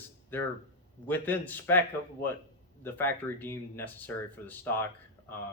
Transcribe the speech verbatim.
they're within spec of what the factory deemed necessary for the stock. Um,